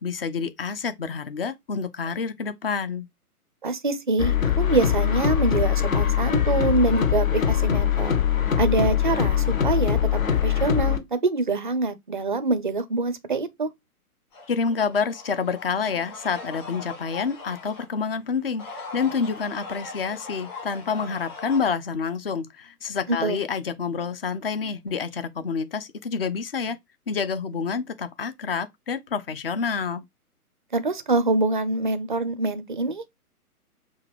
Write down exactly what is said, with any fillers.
bisa jadi aset berharga untuk karir ke depan. Pasti sih, aku biasanya menjual sopan santun dan juga aplikasi mentor. Ada cara supaya tetap profesional tapi juga hangat dalam menjaga hubungan seperti itu. Kirim kabar secara berkala ya saat ada pencapaian atau perkembangan penting dan tunjukkan apresiasi tanpa mengharapkan balasan langsung. Sesekali Tentu. ajak ngobrol santai nih di acara komunitas itu juga bisa ya menjaga hubungan tetap akrab dan profesional. Terus kalau hubungan mentor-menti ini